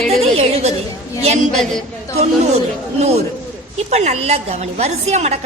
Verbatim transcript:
எழுபது, எண்பது, தொண்ணூறு, நூறு. இப்ப நல்லா கவனி, வரிசையா மடக்க